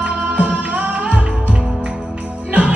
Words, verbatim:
(no speech)